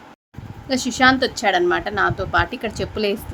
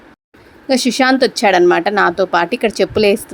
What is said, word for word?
ఇంకా సుశాంత్ వచ్చాడనమాట నాతో పాటు. ఇక్కడ చెప్పులు వేస్తూ